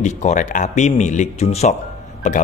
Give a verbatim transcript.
di korek api milik Jun Sok.